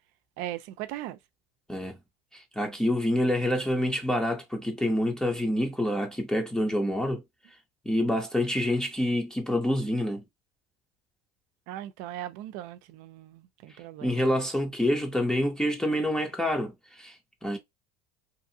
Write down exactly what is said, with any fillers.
É cinquenta reais. É. Aqui o vinho ele é relativamente barato porque tem muita vinícola aqui perto de onde eu moro e bastante gente que, que produz vinho, né? Ah, então é abundante, não tem Em problema. relação ao queijo também, o queijo também não é caro.